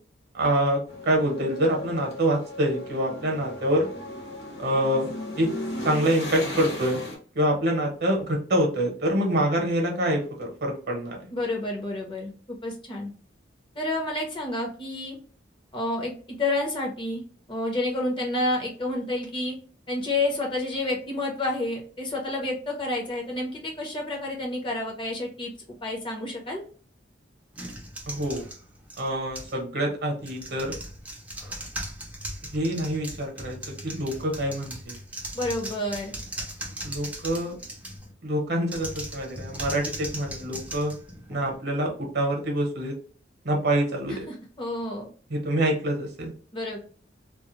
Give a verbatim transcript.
अ, काय बोलता येईल, जर आपलं नातं वाचतंय किंवा आपल्या नात्यावर अ, एक चांगला इम्पॅक्ट पडतोय किंवा आपलं नातं घट्ट होतंय, तर मग माघार घ्यायला काय फरक फरक पडणार आहे? बरोबर, बरोबर. खूपच छान. तर अ, मला एक सांगा, की अ, एक इतरांसाठी अ, जेणेकरून त्यांना एक म्हणता येईल, की त्यांचे स्वतःचे जे व्यक्तिमत्त्व आहे, ते स्वतःला व्यक्त करायचं आहे, तर नेमकी ते कशाप्रकारे त्यांनी करावं? काही अशा टिप्स, उपाय सांगू शकाल? हो. अ, सगळ्यात आधी तर हे नाही विचार करायचं, की लोकं काय म्हणतील? बरोबर. लोकं लोकांचं कसं असतं माहिती आहे का? मराठीत एक म्हण आहे, लोकं ना आपल्याला उटावरती बसू देत, ना पायी चालू देत. हो. हे तुम्ही ऐकलंच असेल. बरोबर.